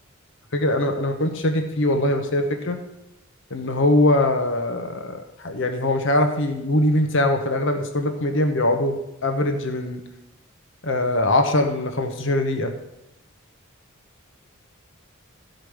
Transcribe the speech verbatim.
فكرة انا انا ما كنتش شاكك فيه والله، بس هي الفكره ان هو يعني هو مش هيعرف يقول يمين ساعه. وفي الاغلب الستاند اب كوميديان بيقعدوا افريج من آه، عشر ل خمستاشر دقيقه.